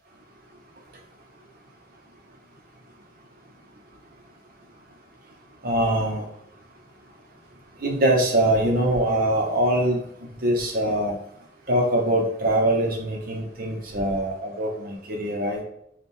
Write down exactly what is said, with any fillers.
Uh, it does, uh, you know, uh, all this uh, talk about travel is making things uh, about my career. I